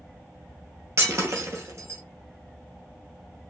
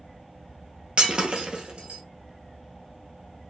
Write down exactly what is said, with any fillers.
(no speech)